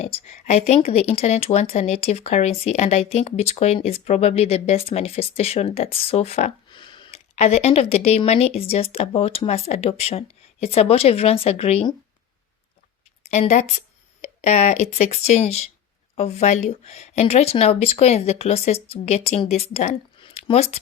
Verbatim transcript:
I think the internet wants a native currency, and I think Bitcoin is probably the best manifestation that's so far. At the end of the day, money is just about mass adoption. It's about everyone's agreeing, and that's uh, its exchange of value. And right now, Bitcoin is the closest to getting this done. Most